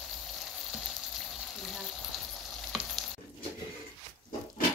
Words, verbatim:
We have